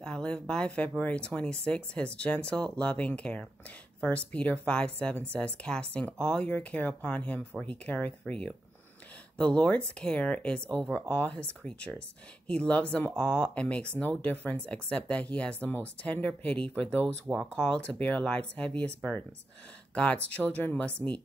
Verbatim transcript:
I live by February twenty-sixth, his gentle, loving care. First Peter five seven says, casting all your care upon him, for he careth for you. The Lord's care is over all his creatures. He loves them all and makes no difference except that he has the most tender pity for those who are called to bear life's heaviest burdens. God's children must meet